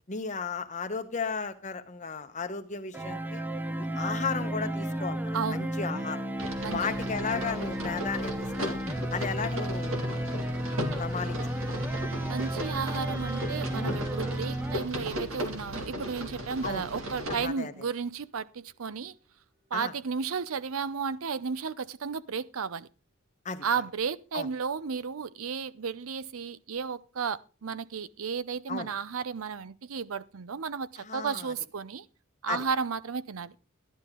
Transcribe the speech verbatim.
నీ ఆ ఆరోగ్యకరంగా ఆరోగ్య విషయానికి ఆహారం కూడా తీసుకోవాలి నువ్వు. అవును. మంచి ఆహారం. మంచి వాటికి ఎలాగా నువ్వు ప్రాధాన్యత ఇస్తూ అది ఎలాగ నువ్వు సమాలించుకుంటావు? మంచి ఆహారం అంటే మనం ఇప్పుడు బ్రేక్ టైమ్‌లో ఏవైతే ఉన్నామో ఇప్పుడు నేను చెప్పాను కదా! అవును. ఒక టైం అదే. అదే. గురించి పట్టించుకొని ఆ! ఇరవై ఐదు నిమిషాలు చదివాము అంటే ఐదు నిమిషాలు ఖచ్చితంగా బ్రేక్ కావాలి. అది ఆ కరెక్ట్. బ్రేక్ అవును. టైమ్‌లో మీరు ఏ వెళ్ళేసి ఏ ఒక్క మనకి ఏదైతే మన అవును. ఆహారం మన ఇంటికి ఇవ్వబడుతుందో మనం అది ఆ! చక్కగా అది. చూసుకొని అది. ఆహారం మాత్రమే తినాలి.